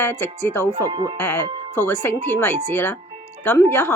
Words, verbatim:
直至到復活誒、呃、復活升天為止啦。咁約翰